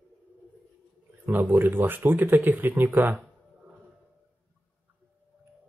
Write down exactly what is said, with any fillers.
В наборе два штуки таких литника.